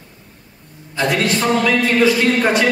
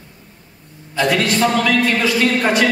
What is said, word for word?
A dini çfarë momenti i vështirë ka qenë